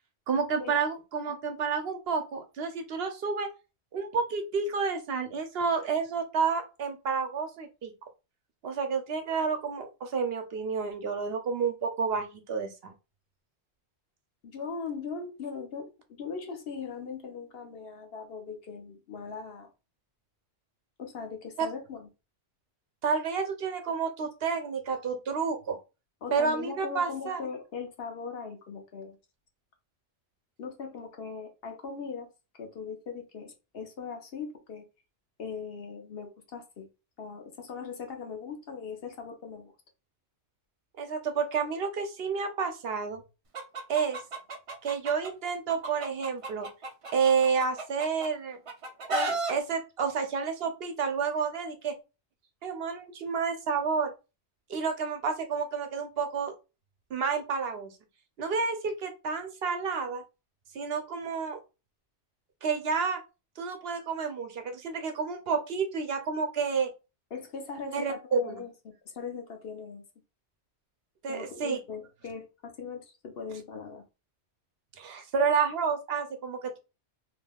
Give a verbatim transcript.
Como que Sí. empalaga como que empalaga un poco. Entonces, si tú lo subes un poquitico de sal, eso eso está empalagoso y pico. O sea, que tú tienes que dejarlo como, o sea, en mi opinión, yo lo dejo como un poco bajito de sal. Yo, yo, bueno, yo, yo lo he hecho así, realmente nunca me ha dado de que mala, o sea, de que sabe mal. Tal vez tú tienes como tu técnica, tu truco, O pero a también mí yo me tengo como pasa, que el sabor ahí, como que, no sé, como que hay comidas que tú dices de que eso es así porque eh, me gusta así. O sea, esas son las recetas que me gustan y ese es el sabor que me gusta. exacto, porque a mí lo que sí me ha pasado es que yo intento, por ejemplo, eh, hacer un- ese, o sea, echarle sopita luego de, y que, ay, vamos a darle un chin más de sabor. Y lo que me pasa es como que me queda un poco más empalagosa. No voy a decir que tan salada, sino como que ya tú no puedes comer mucha, que tú sientes que como un poquito y ya como que Es que esa te receta repugna. tiene eso, esa receta tiene eso. Como Te- tú Sí, dices, que fácilmente se puede empalagar. pero el arroz hace como que